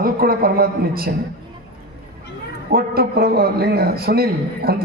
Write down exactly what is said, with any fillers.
ಅದು ಕೂಡ ಪರಮಾತ್ಮ ಇಚ್ಛೆ. ಒಟ್ಟು ಪ್ರಭು ಲಿಂಗ ಸುನಿಲ್ ಅಂತ